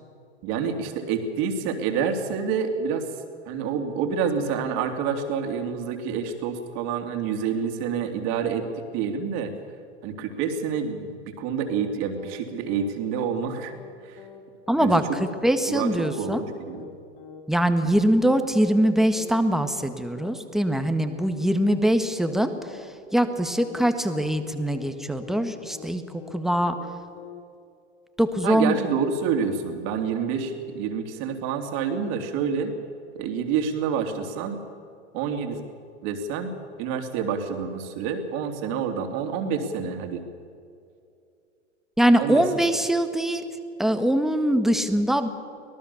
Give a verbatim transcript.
Yani, işte, ettiyse ederse de biraz, hani, o o biraz mesela, hani, arkadaşlar, yanımızdaki eş dost falan, hani, yüz elli sene idare ettik diyelim de, hani, kırk beş sene bir konuda eğit ya, bir şekilde eğitimde olmak Ama bence bak çok kırk beş yıl kulağa çok korkunç diyorsun. geliyor. Yani yirmi dört yirmi beşten bahsediyoruz, değil mi? Hani bu yirmi beş yılın yaklaşık kaç yılı eğitimle geçiyordur? İşte ilkokula dokuz Ha, on. gerçi doğru söylüyorsun. Ben yirmi beş yirmi iki sene falan saydım da şöyle, eee, yedi yaşında başlasan, on yedi desen üniversiteye başladığımız süre, on sene oradan, on on beş sene hadi. Yani on beş on beş sene. yıl değil, e, onun dışında